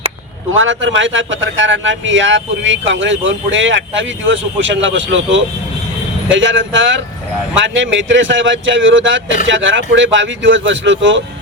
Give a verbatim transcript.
तुम्हाला तर माहित आहे पत्रकारांना, मी यापूर्वी काँग्रेस भवन पुढे अठ्ठावीस दिवस उपोषणला बसलो होतो. त्याच्यानंतर मान्य मेत्रे साहेबांच्या विरोधात त्यांच्या घरापुढे बावीस दिवस बसलो होतो.